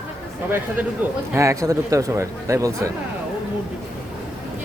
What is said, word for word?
সবাই একসাথে ঢুকবো? হ্যাঁ একসাথে ঢুকতে হবে সবাই, তাই বলছে।